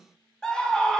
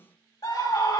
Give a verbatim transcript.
(no speech)